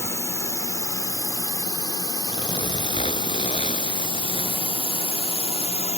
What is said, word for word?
(no speech)